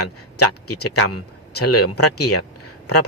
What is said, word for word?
จัดกิจกรรมเฉลิมพระเกียรติพระ